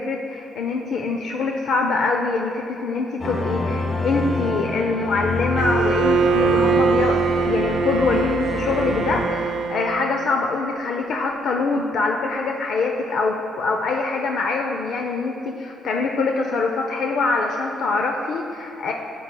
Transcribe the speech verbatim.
ان انت انت شغلك صعب قوي، يعني فكره ان انت تبقي انت المعلمه وانت يعني القدوه ليكي في شغلك ده حاجه صعبه قوي، بتخليكي حاطه لود على كل حاجه في حياتك او او اي حاجه معاهم، يعني ان انت تعملي كل تصرفات حلوه علشان تعرفي